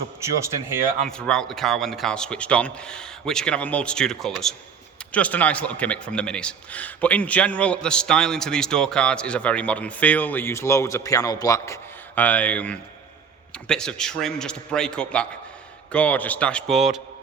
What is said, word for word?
up just in here and throughout the car when the car's switched on, which can have a multitude of colours. Just a nice little gimmick from the Minis. But in general, the styling to these door cards is a very modern feel. They use loads of piano black, um, bits of trim just to break up that gorgeous dashboard.